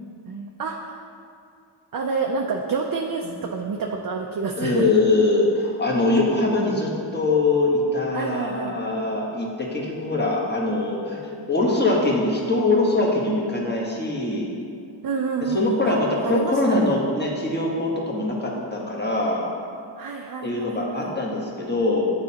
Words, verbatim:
あ、あれ、なんか仰天ニュースとかで見たことある気がする。うーあの、横浜にずっといはいはいはいはい。た、あ、いて、結局ほら、あの、降ろすわけにも、人を降ろすわけにもいかないし、うんうで、そのんうん。あ、頃はまたコ、ありまコロナのしたね。ね、治療法とかもなかったから、はいはいっていうのがはいはい。あったんですけど、